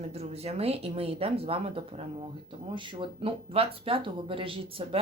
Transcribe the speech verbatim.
друзями, і ми йдемо з вами до перемоги. Тому що, ну, двадцять п'ятого бережіть себе.